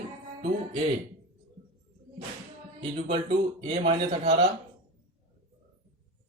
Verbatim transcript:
to A is equal to A minus अठारह